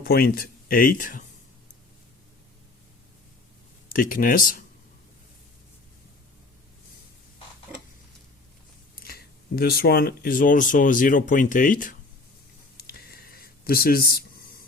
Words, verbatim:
zero point eight thickness. This one is also zero point eight. This is